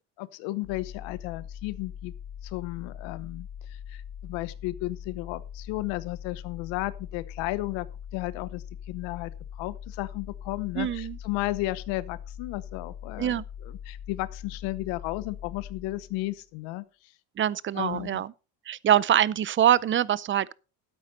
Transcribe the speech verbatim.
Ob's irgendwelche Alternativen gibt zum, ähm zum Beispiel günstigere Optionen. Also, hast ja schon gesagt, mit der Kleidung, da guckt ihr halt auch, dass die Kinder halt gebrauchte Sachen bekommen, ne? Mhm. Zumal sie ja schnell wachsen, was ja auch, äh, Ja. äh die wachsen schnell wieder raus, dann brauchen wir schon wieder das Nächste, ne? Ganz genau, Ähm ja. Ja, und vor allem die Vor ne, was du halt